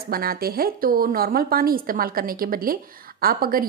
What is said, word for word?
बनाते हैं तो नॉर्मल पानी इस्तेमाल करने के बदले आप अगर